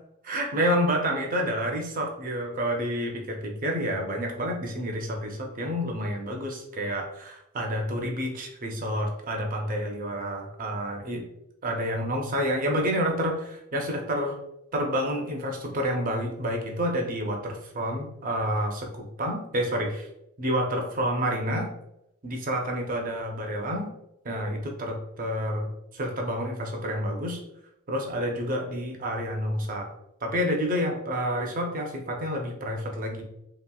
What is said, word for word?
Memang Batam itu adalah resort gitu. Kalau dipikir-pikir ya banyak banget di sini resort-resort yang lumayan bagus. Kayak ada Turi Beach Resort, ada Pantai Aliwara, uh, i- ada yang Nongsa yang ya bagian yang ter yang sudah ter terbangun infrastruktur yang baik baik itu ada di waterfront uh, Sekupang, eh sorry di waterfront Marina. Di selatan itu ada Barelang. Nah, itu ter, ter- sudah terbangun infrastruktur yang bagus. Terus ada juga di area Nongsa. Tapi ada juga yang uh, resort yang sifatnya lebih private lagi.